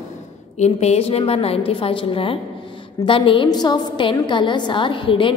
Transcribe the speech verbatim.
In page number ninety-five children, the names of ten colors are hidden